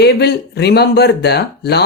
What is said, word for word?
They will remember the long